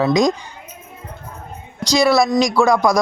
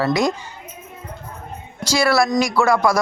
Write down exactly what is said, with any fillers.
అండి చీరలన్నీ కూడా పదో